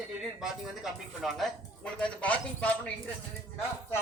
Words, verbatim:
Bathing வந்து complete பண்ணுவாங்க. உங்களுக்கு அந்த பாத்திங் பார்க்கணும் இன்ட்ரெஸ்ட் இருந்துச்சுன்னா